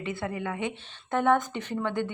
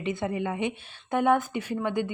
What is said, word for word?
Ready झालेला आहे. त्याला आज टिफिनमध्ये